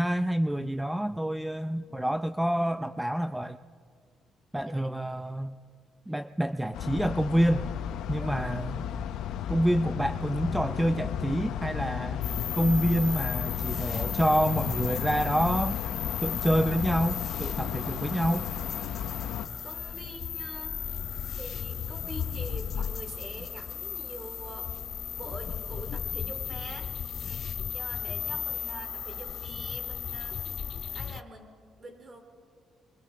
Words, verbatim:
hai hay mười gì đó, tôi ờ, hồi đó tôi có đọc báo là vậy. Bạn thường ờ, bạn bạn giải trí ở công viên, nhưng mà công viên của bạn có những trò chơi giải trí, hay là công viên mà chỉ để cho mọi người ra đó tự chơi với nhau, tự tập thể dục với nhau? Công viên ờ, thì công viên thì mọi người sẽ gắn nhiều ờ, bộ dụng cụ tập thể dục mà cho để cho mình ờ, tập thể dục nè, mình ờ, hay là mình bình thường